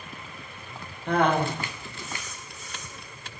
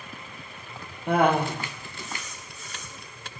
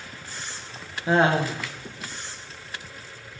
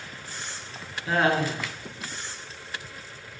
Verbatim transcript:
Ah.